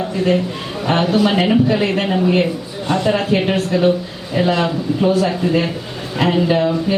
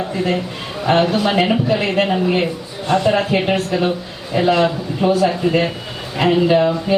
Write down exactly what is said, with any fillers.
ಆಗ್ತಿದೆ. ತುಂಬ ನೆನಪುಗಳು ಇದೆ ನನಗೆ, ಆ ಥರ ಥಿಯೇಟರ್ಸ್ಗಳು ಎಲ್ಲ ಕ್ಲೋಸ್ ಆಗ್ತಿದೆ. ಆ್ಯಂಡ್